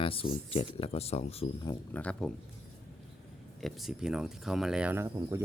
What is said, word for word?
ห้าศูนย์เจ็ดแล้วก็สองศูนย์หกนะครับผม เอฟ ซี พี่น้องที่เข้ามาแล้วนะครับผมก็